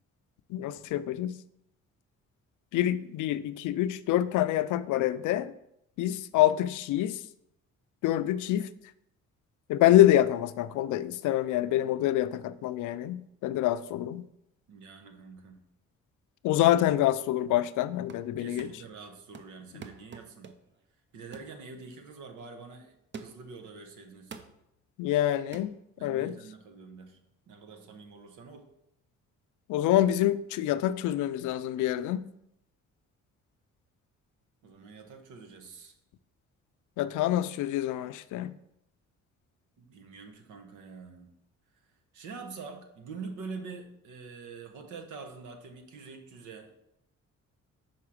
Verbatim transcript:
Nasıl yapacağız? Bir, bir, iki, üç, dört tane yatak var evde. Biz altı kişiyiz. Dördü çift. E benle de yatamaz kanka. Onu da istemem yani. Benim odaya da yatak atmam yani. Ben de rahatsız olurum. Yani kanka. O zaten rahatsız olur baştan. Hani ben de beni geç. Kesinlikle rahatsız olur yani. Sen de niye yatsın? Bir de derken evde iki kız var. Bari bana hızlı bir oda verseydiniz. Yani evet. Ne kadar samimi olursan ol. O zaman bizim yatak çözmemiz lazım bir yerden. O zaman yatak çözeceğiz. Yatağı nasıl çözeceğiz ama işte. Bilmiyorum ki kanka ya. Şey yapsak, günlük böyle bir e, otel tarzında atıyorum iki yüze üç yüze